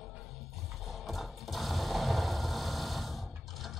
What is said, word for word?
(no speech)